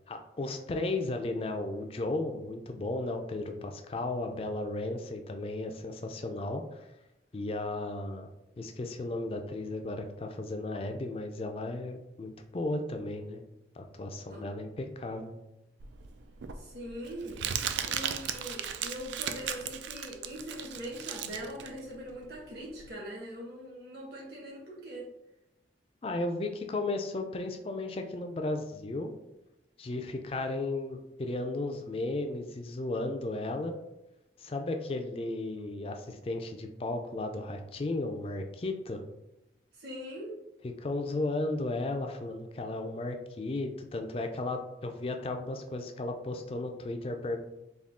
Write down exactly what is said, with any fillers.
Ah, os três ali, né? O Joe, muito bom, né? O Pedro Pascal, a Bella Ramsey também é sensacional. E a. Esqueci o nome da atriz agora que tá fazendo a Abby, mas ela é muito boa também, né? A atuação dela é impecável. Sim, e eu poderia dizer que, infelizmente, a Bela está recebendo muita crítica, né? Eu não, não tô entendendo por quê. Ah, eu vi que começou principalmente aqui no Brasil, de ficarem criando uns memes e zoando ela. Sabe aquele assistente de palco lá do Ratinho, o Marquito? Sim, Ficam zoando ela, falando que ela é um Marquito. Tanto é que ela, eu vi até algumas coisas que ela postou no Twitter